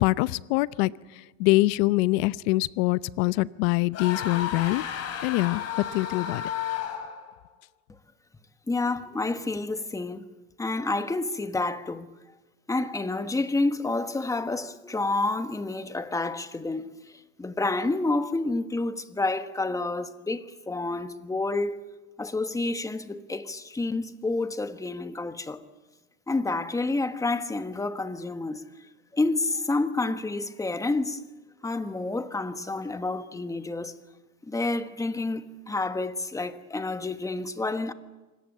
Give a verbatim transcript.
part of sport. Like they show many extreme sports sponsored by this one brand. And yeah, what do you think about it? Yeah, I feel the same, and I can see that too. And energy drinks also have a strong image attached to them. The branding often includes bright colors, big fonts, bold associations with extreme sports or gaming culture, and that really attracts younger consumers. In some countries, parents are more concerned about teenagers, their drinking habits like energy drinks, while in